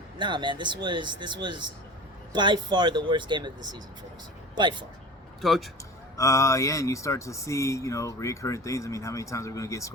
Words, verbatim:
Nah, man, this was this was by far the worst game of the season for us. By far. Coach? Uh, yeah, and you start to see, you know, reoccurring things. I mean, how many times are we going to get scored?